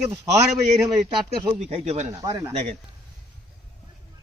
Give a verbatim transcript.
কিন্তু শহরে এইরকম টাটকা সবজি খাইতে পারে না দেখেন।